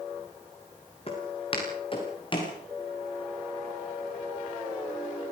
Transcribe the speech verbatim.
(no speech)